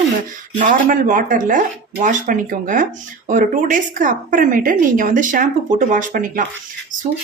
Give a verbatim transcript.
Normal வாட்டரில் wash பண்ணிக்கோங்க. ஒரு டூ டேஸ்க்கு அப்புறமேட்டு நீங்கள் வந்து ஷாம்பு போட்டு வாஷ் பண்ணிக்கலாம். சூப்பர்